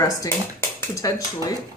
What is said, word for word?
Interesting, potentially.